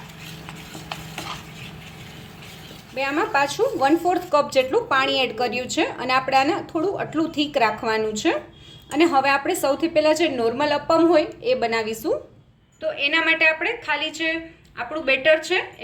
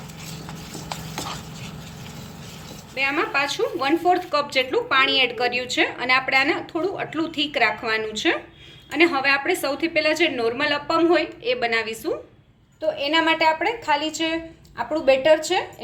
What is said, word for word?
બે આમાં પાછું વન ફોર્થ કપ જેટલું પાણી એડ કર્યું છે અને આપણે આને થોડું આટલું થીક રાખવાનું છે. અને હવે આપણે સૌથી પહેલાં જે નોર્મલ અપમ હોય એ બનાવીશું. તો એના માટે આપણે ખાલી જે આપણું બેટર છે